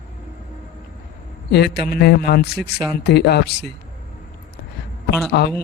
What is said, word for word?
એ તમને માનસિક શાંતિ આપશે. પણ આવું